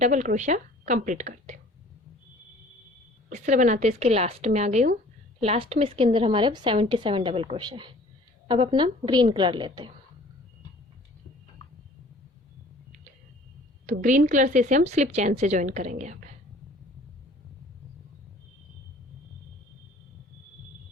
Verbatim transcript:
Double crochet complete करती हूँ। इस तरह बनाते इसके लास्ट में आ गई हूँ। लास्ट में इसके अंदर हमारे अब सेवेंटी सेवन डबल क्रोशिया है। अब अपना ग्रीन कलर लेते हैं, तो ग्रीन कलर से इसे हम स्लिप चेन से ज्वाइन करेंगे। यहाँ पे